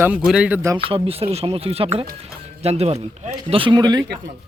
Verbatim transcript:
দাম, গৈরাইটার দাম, সব বিস্তারিত সমস্ত কিছু আপনারা জানতে পারবেন। দর্শক মণ্ডলী